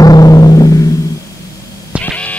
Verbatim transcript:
(no speech)